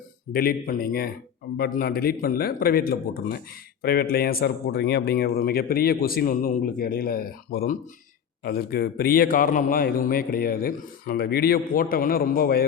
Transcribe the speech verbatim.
Delete பண்ணிங்க. But நான் delete பண்ணல, ப்ரைவேட்டில் போட்டிருந்தேன். ப்ரைவேட்டில் ஏன் சார் போடுறீங்க அப்படிங்கிற ஒரு மிகப்பெரிய கொஸ்டின் வந்து உங்களுக்கு இடையில் வரும். அதற்கு பெரிய காரணம்லாம் எதுவுமே கிடையாது. அந்த வீடியோ போட்டவொன்னே ரொம்ப வய